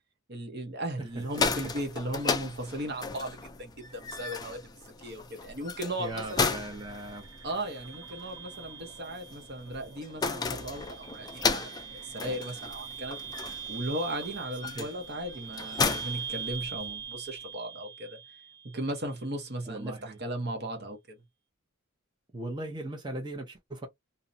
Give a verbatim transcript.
ال الأهل اللي هم في البيت، اللي هم منفصلين عن بعض جدًا، جدًا بسبب الهواتف الذكية وكده، يعني ممكن نقعد يا مثلًا سلام! آه، يعني ممكن نقعد مثلًا بالساعات مثلًا راقدين مثلًا على الأرض أو قاعدين على السراير مثلًا أو على الكنب، واللي هو قاعدين على صحيح. الموبايلات عادي ما بنتكلمش أو ما بنبصش لبعض أو كده، ممكن مثلًا في النُص مثلًا نفتح والله كلام مع بعض أو كده. والله هي المسألة دي أنا باشوفها